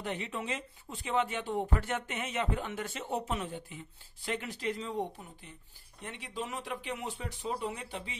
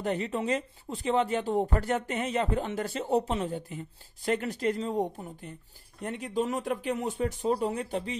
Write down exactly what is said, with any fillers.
Heat होंगे उसके बाद या तो वो फट जाते हैं या फिर अंदर से ओपन हो जाते हैं। सेकंड स्टेज में वो ओपन होते हैं, यानी कि दोनों तरफ के मोस्फेट शॉर्ट होंगे तभी